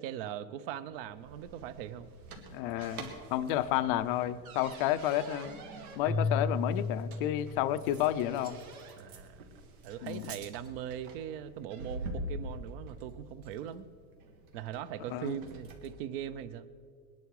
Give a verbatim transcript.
trailer của fan nó làm, không biết có phải thiệt không? À, không, chắc là fan làm thôi. Sau Scarlet Violet mới có Scarlet là mới nhất à, chứ sau đó chưa có gì nữa đâu. Tự thấy thầy đam mê cái cái bộ môn Pokemon nữa mà tôi cũng không hiểu lắm. Là hồi đó thầy coi à. phim, coi chơi game hay sao?